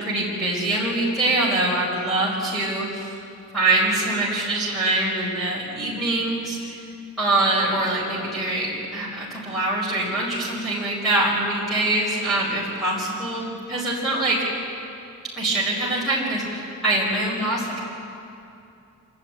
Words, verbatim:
pretty busy on a weekday, although I would love to find some extra time in the evenings, uh, or like maybe during a couple hours during lunch or something like that on weekdays, um, if possible. Because it's not like I shouldn't have that time, because I am my own boss. Like,